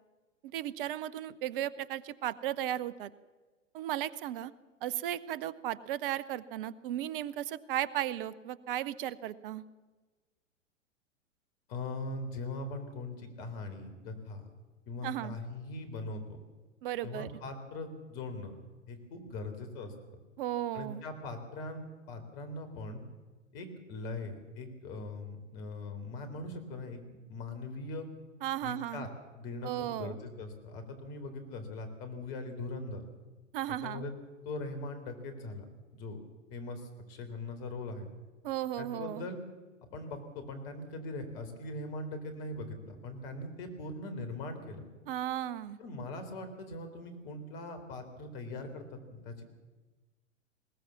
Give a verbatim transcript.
ते विचारामधून वेगवेगळ्या प्रकारचे पात्र तयार होतात. मग मला एक सांगा, असं एखादं पात्र तयार करताना तुम्ही नेमकं असं काय पाहिलं किंवा काय विचार करता? अ, जेव्हा आपण कोणची कहाणी, कथा किंवा हां, हां. काहीही बनवतो, तेव्हा बरोबर. पात्र जोडणं हे खूप गरजेचं असतं. हो. आणि त्या पात्रां पात्रांना पण एक लय, एक अ, अ, मा म्हणू शकतो ना, एक मानवीय हां, हां, हां. विचार देणं हो. खूप गरजेचं असतं. आता तुम्ही बघितलं असेल, आता मूव्ही आली धुरंधर. हां, हां, हां. त्याच्यामध्ये तो रेहमान डकेत झाला, जो फेमस अक्षय खन्नाचा रोल आहे. हो, हो, हो. त्याच्याबद्दल आपण बघतो, पण त्यांनी कधी रे असली रेहमान डकेत नाही बघितला. पण त्यांनी ते पूर्ण निर्माण केलं. हां. तर मला असं वाटतं, जेव्हा तुम्ही कुठला पात्र तयार करतात ना, त्याची